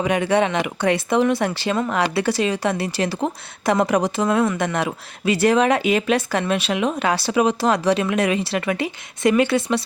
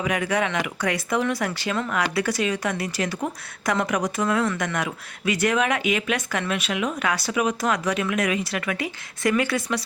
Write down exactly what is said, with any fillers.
రెడ్డి గారు అన్నారు. క్రైస్తవులను సంక్షేమం, ఆర్థిక చేయూత అందించేందుకు తమ ప్రభుత్వమే ఉందన్నారు. విజయవాడ ఏ ప్లస్ కన్వెన్షన్లో రాష్ట్ర ప్రభుత్వం ఆధ్వర్యంలో నిర్వహించినటువంటి సెమీ క్రిస్మస్